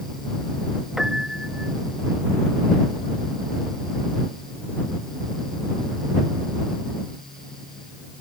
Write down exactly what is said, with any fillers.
(no speech)